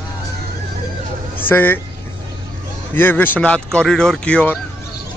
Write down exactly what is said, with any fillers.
से ये विश्वनाथ कॉरिडोर की ओर